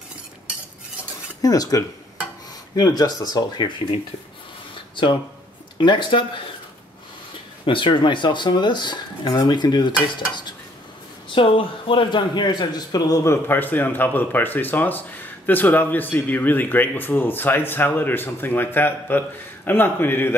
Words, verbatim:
I think that's good. You can adjust the salt here if you need to. So next up, I'm going to serve myself some of this, and then we can do the taste test. So what I've done here is I've just put a little bit of parsley on top of the parsley sauce. This would obviously be really great with a little side salad or something like that, but I'm not going to do that.